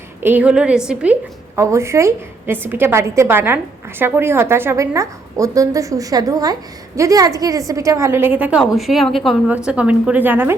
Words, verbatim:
এই হলো রেসিপি। অবশ্যই রেসিপিটা বাড়িতে বানান, আশা করি হতাশ হবেন না, অত্যন্ত সুস্বাদু হয়। যদি আজকে রেসিপিটা ভালো লেগে থাকে অবশ্যই আমাকে কমেন্ট বক্সে কমেন্ট করে জানাবেন।